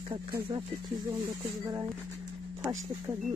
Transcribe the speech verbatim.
Kazak iki yüz on dokuz lira. Taşlı kadın